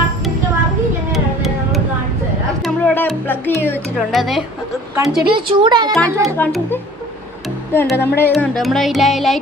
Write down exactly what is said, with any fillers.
നമ്മളിവിടെ പ്ലഗ് ചെയ്ത് വെച്ചിട്ടുണ്ട്. അതെ കാണിച്ചിട്ട് ചൂടാണ് കാണിച്ചോട്ട് കാണിച്ചോട്ട് ഇതുണ്ട് നമ്മുടെ ഇതുണ്ട് നമ്മുടെ ലൈറ്റ്